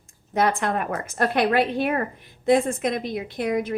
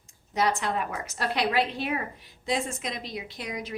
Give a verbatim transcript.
That's how that works. Okay, right here, this is going to be your carriage